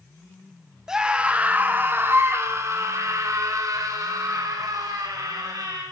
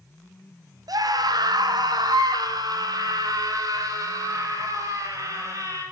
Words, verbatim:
(no speech)